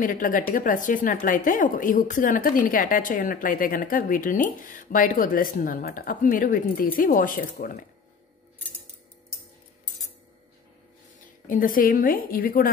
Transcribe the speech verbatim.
మీరు ఇట్లా గట్టిగా ప్రెస్ చేసినట్లయితే ఒక ఈ హుక్స్ కనుక దీనికి అటాచ్ అయ్యి ఉన్నట్లయితే కనుక వీటిని బయటకు వదిలేస్తుంది అనమాట. అప్పుడు మీరు వీటిని తీసి వాష్ చేసుకోవడమే. ఇన్ ద సేమ్ వే ఇవి కూడా